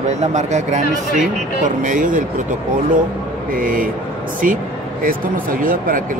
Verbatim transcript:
Es la marca Grandstream por medio del protocolo eh, S I P. Esto nos ayuda para que